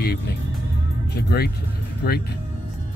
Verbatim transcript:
evening. It's a great, great